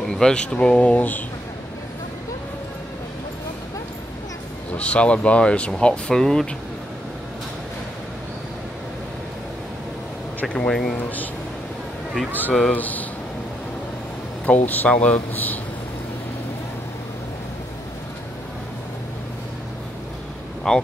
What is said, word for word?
And vegetables. There's a salad bar, here's some hot food. Chicken wings, pizzas, cold salads.